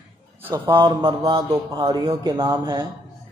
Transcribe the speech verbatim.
सफ़ा और मरवा दो पहाड़ियों के नाम हैं।